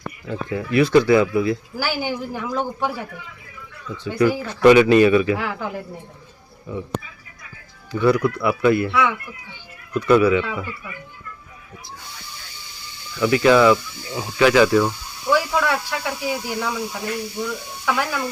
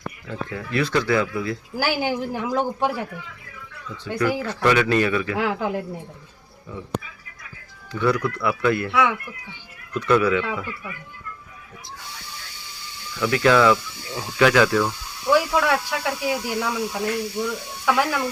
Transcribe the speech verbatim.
अच्छा, यूज करते हैं आप लोग ये? नहीं नहीं, हम लोग ऊपर जाते हैं। अच्छा, टॉयलेट नहीं है करके? हाँ, टॉयलेट नहीं करके। घर खुद आपका ही है? हाँ, खुद का। खुद का घर है आपका? हाँ, खुद का घर। अच्छा, अभी क्या क्या चाहते हो? वही थोड़ा अच्छा करके देना मन था, नहीं समय न